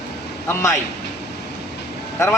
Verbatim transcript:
అమ్మాయి.